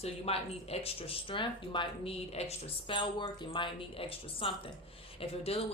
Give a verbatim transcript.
So you might need extra strength. You might need extra spell work. You might need extra something. If you're dealing with